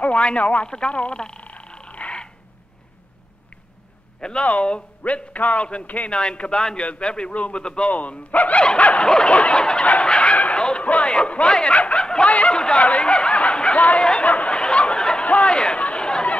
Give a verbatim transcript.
Oh, I know. I forgot all about this. Hello, Ritz-Carlton Canine Cabanas, every room with a bone. Oh, quiet, quiet, quiet, you darling. Quiet, quiet.